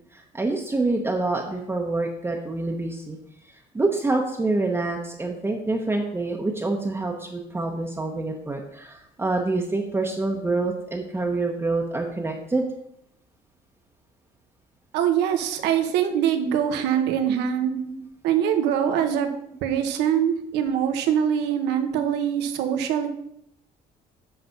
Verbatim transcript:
I used to read a lot before work got really busy. Books helps me relax and think differently, which also helps with problem solving at work. Uh, do you think personal growth and career growth are connected? Oh, yes, I think they go hand in hand. When you grow as a person, emotionally, mentally, socially,